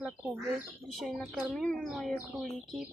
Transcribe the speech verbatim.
plakuby. Dzisiaj nakarmimy moje króliki.